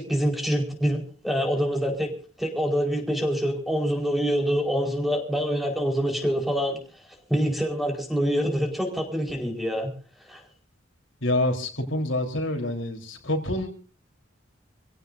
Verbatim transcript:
Bizim küçücük bir e, odamızda tek tek odada büyütmeye çalışıyorduk. Omzumda uyuyordu, omzumda ben oynarken omzuma çıkıyordu falan. Bilgisayarın arkasında uyuyordu. Çok tatlı bir kediydi ya. Ya Scope'um zaten öyle. Hani Scope'un